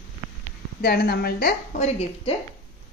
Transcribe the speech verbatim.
ഇതാണ് നമ്മളുടെ ഒരു ഗിഫ്റ്റ്.